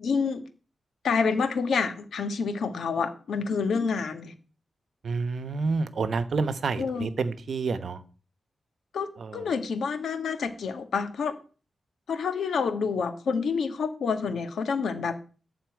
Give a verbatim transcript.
ยิ่ง กลายเป็นว่าทุกอย่างทั้งชีวิตของเขาอะ มันคือเรื่องงานไง อืม โอ้ นางก็เลยมาใส่ตรงนี้เออ เต็มที่อะเนาะ ก็ เก็เลยออ คิดว่าน่า น่าจะเกี่ยวเปล่า เพราะ เพราะเท่าที่เราดูอะ คนที่มีครอบครัวส่วนใหญ่เขาจะเหมือนแบบ